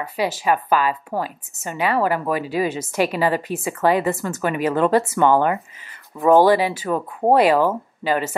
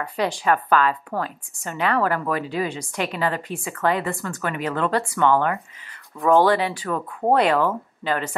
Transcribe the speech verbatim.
Our fish have five points. So now what I'm going to do is just take another piece of clay. This one's going to be a little bit smaller. Roll it into a coil. Notice